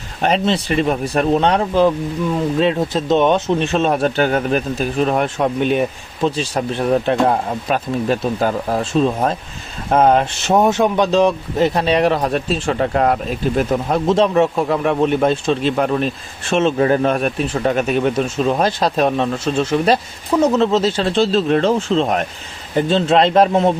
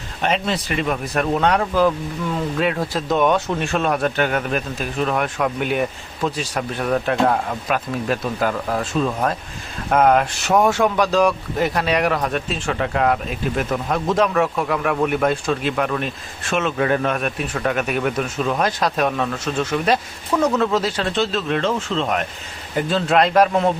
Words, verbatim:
Administrative officer, ওনার grade হচ্ছে দশ, উনি ষোলো হাজার টাকা বেতন থেকে শুরু হয়, সব মিলিয়ে পঁচিশ ছাব্বিশ হাজার টাকা প্রাথমিক বেতন তার শুরু হয়। সহ সম্পাদক এখানে এগারো হাজার তিনশো টাকার একটি বেতন হয়। গুদাম রক্ষক আমরা বলি বা স্টোর কিপার, উনি ষোলো গ্রেডের নয় হাজার তিনশো টাকা থেকে বেতন শুরু হয়, সাথে অন্যান্য সুযোগ সুবিধা কোনো কোনো প্রতিষ্ঠানে চোদ্দ গ্রেডও শুরু হয়। একজন ড্রাইভার